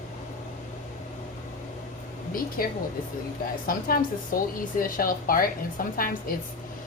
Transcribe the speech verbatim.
Be careful with this, you guys. Sometimes it's so easy to shell apart, and sometimes it's